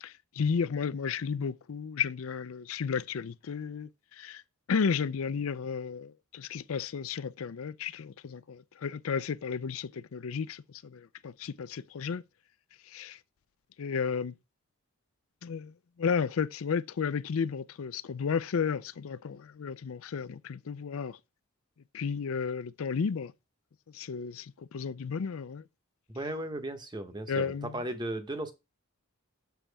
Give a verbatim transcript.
Lire, moi moi je lis beaucoup, j'aime bien le suivre l'actualité, j'aime bien lire, heu, tout ce qui se passe, heu, sur internet. Je suis toujours très inco très intéressé par l'évolution technologique, c'est pour ça d'ailleurs que je participe à ces projets et hem, heu, voilà, en fait, c'est vrai de trouver un équilibre entre ce qu'on doit faire, ce qu'on doit encore éventuellement faire, donc le devoir et puis, heu, le temps libre, ça c'est c'est une composante du bonheur, ouais. Ouais, ouais, ouais, bien sûr, bien sûr. Tu as Hem parlé de de nos